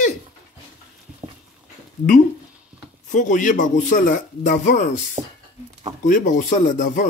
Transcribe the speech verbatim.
D'où faut qu'on y ait d'avance. Qu'on y ait d'avance.